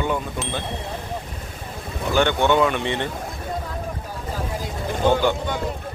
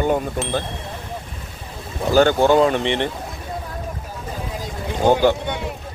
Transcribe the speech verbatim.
വെള്ളം വന്നിട്ടുണ്ട്. വളരെ കുറവാണ് മീൻ. നോക്കാം.